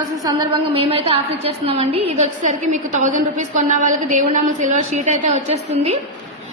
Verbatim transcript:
సందర్భంగా మేమైతే ఆఫర్ ఇచ్చేస్తున్నామండి. ఇది వచ్చేసరికి మీకు థౌసండ్ రూపీస్ కొన్న వాళ్ళకి దేవుడి నామ సిల్వర్ షీట్ అయితే వచ్చేస్తుంది.